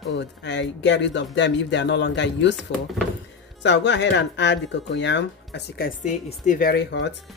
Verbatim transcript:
or I get rid of them if they are no longer useful. So I'll go ahead and add the cocoyam. As you can see, it's still very hot.